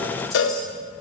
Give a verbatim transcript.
(no speech)